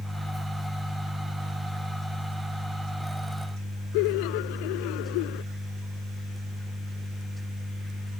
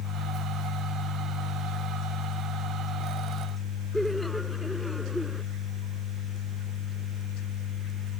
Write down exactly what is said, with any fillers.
(no speech)